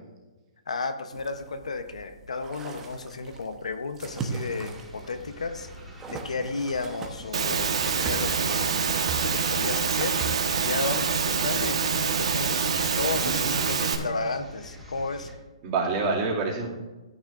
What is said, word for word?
Ah, pues mira, haz de cuenta de que cada uno nos vamos haciendo como preguntas así de hipotéticas, de qué haríamos o ya vamos a empezar y todos extravagantes. ¿Cómo ves? Vale, vale, me parece.